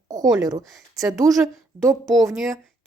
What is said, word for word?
кольору. Це дуже доповнює